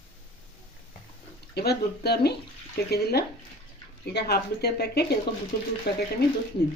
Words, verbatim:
এবার দুধটা আমি পেকে দিলাম। এটা হাফ লিটার প্যাকেট, এরকম দুটো দুধ প্যাকেট আমি দুধ নিই।